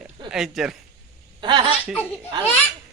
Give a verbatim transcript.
Ay, cher.